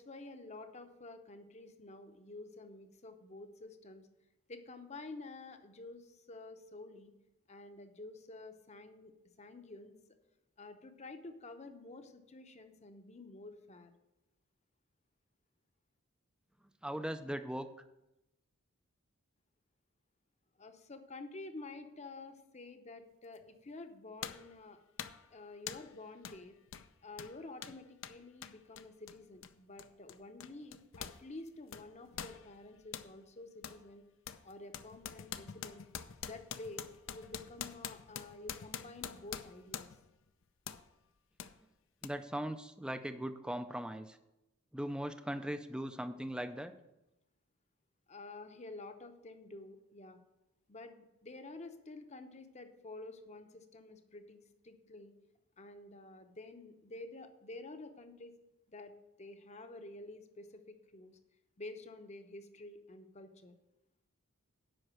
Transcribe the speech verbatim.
Why a lot of uh, countries now use a mix of both systems. They combine uh, juice uh, soli and uh, juice uh, sang- sanguines uh, to try to cover more situations and be more fair. How does that work? Uh, so country might uh, say that uh, if you are born, uh, uh, you are born there, uh, you are automatically become a citizen. But only if at least one of your parents is also citizen or a permanent resident. That way, you become uh, uh, you combine both ideas. That sounds like a good compromise. Do most countries do something like that? Uh, a lot of them do, yeah. But there are still countries that follows one system is pretty strictly, and uh, then there are, there are the countries that they have a really specific rules based on their history and culture.